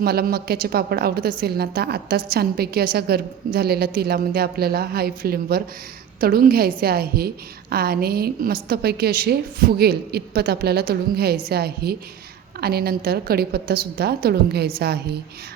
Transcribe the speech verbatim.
मला मक्याचे पापड आवडत असेल ना तर आत्ताच छानपैकी अशा गरम झालेल्या तेलामध्ये आपल्याला हाय फ्लेमवर तळून घ्यायचे आहे आणि मस्तपैकी असे फुगेल इतपत आपल्याला तळून घ्यायचे आहे आणि नंतर कढीपत्तासुद्धा तळून घ्यायचा आहे